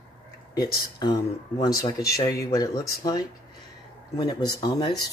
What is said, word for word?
It's um, one so I could show you what it looks like when it was almost